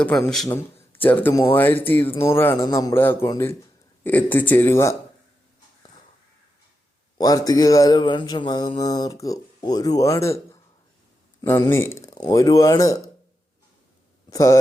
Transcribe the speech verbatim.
പെൻഷനും ചേർത്ത് മൂവായിരത്തി ഇരുന്നൂറാണ് നമ്മുടെ അക്കൗണ്ടിൽ എത്തിച്ചേരുക. വാർദ്ധക്യകാല പെൻഷൻ വാങ്ങുന്നവർക്ക് ഒരുപാട് നന്ദി. ഒരുപാട്